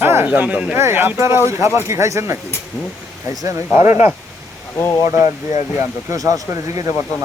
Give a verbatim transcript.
হ্যাঁ জানতাম না। এই আপনারা ওই খাবার কি খাইছেন নাকি? খাইছেন? আরে না, ও অর্ডার দিয়ে দিয়ে আনতো, কেউ সাহস করে জিজ্ঞাসা পারতো না।